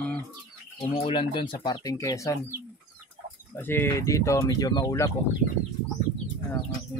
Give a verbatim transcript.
umuulan dun sa parting Quezon. Kasi dito medyo maulap po. Uh,